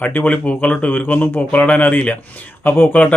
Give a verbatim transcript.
അടിപൊളി പൂക്കളിട്ട്. ഇവർക്കൊന്നും പൂക്കളാടാൻ അറിയില്ല. ആ പൂക്കളിട്ട്